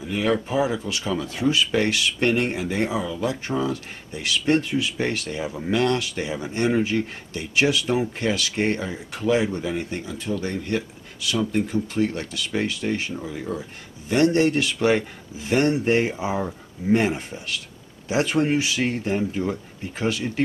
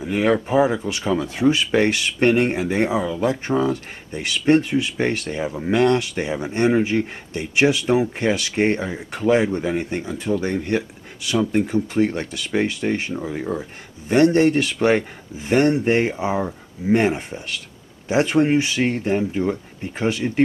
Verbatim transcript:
And they are particles coming through space, spinning, and they are electrons. They spin through space, they have a mass, they have an energy. They just don't cascade or collide with anything until they hit something complete like the space station or the Earth. Then they display, then they are manifest. That's when you see them do it, because it